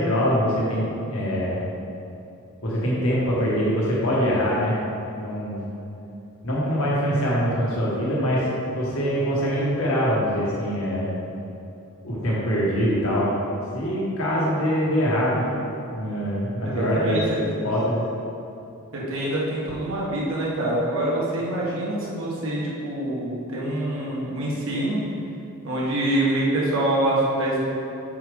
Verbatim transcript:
jovem, você tem, eh, você tem tempo pra perder ali, você pode errar, né. Não não que não vai influenciar muito na sua vida, mas você consegue recuperar, vamos dizer assim, eh, o tempo perdido e tal. Se caso dê dê errado, né, na na tentativa, Exatamente. na hipótese. Você tem ainda tem toda uma vida, né, cara. Agora você imagina se você, tipo, tem um um ensino onde meio que o pessoal as